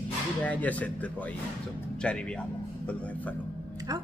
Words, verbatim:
di media sette poi insomma, ci arriviamo a quello che farò.